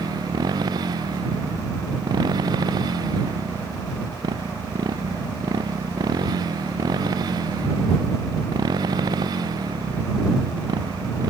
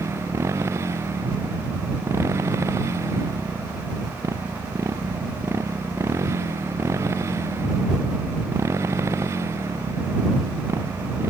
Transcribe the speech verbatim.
(no speech)